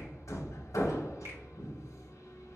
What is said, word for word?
(no speech)